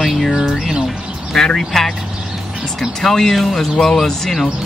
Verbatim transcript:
your, you know, battery pack. This can tell you, as well as, you know,